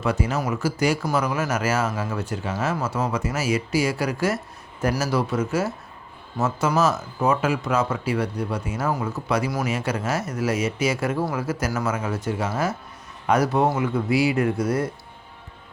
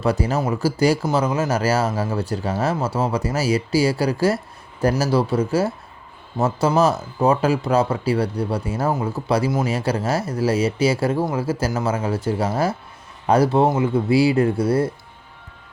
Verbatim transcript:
பார்த்திங்கன்னா உங்களுக்கு தேக்கு மரங்களும் நிறையா அங்கங்கே வச்சுருக்காங்க. மொத்தமாக பார்த்திங்கன்னா எட்டு ஏக்கருக்கு தென்னந்தோப்பு இருக்குது. மொத்தமாக டோட்டல் ப்ராப்பர்ட்டி வந்து பார்த்திங்கன்னா உங்களுக்கு பதிமூணு ஏக்கருங்க. இதில் எட்டு ஏக்கருக்கு உங்களுக்கு தென்னை மரங்கள் வச்சுருக்காங்க. அது போக உங்களுக்கு வீடு இருக்குது.